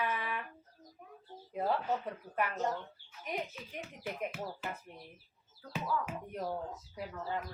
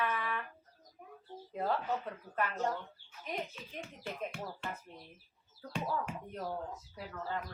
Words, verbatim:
Ya, kok berbuka lho. Iki iki didekek kulkas wi. Tuku oh iya ben ora